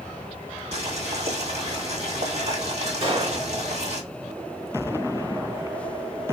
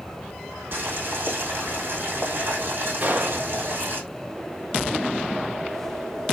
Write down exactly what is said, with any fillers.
(no speech)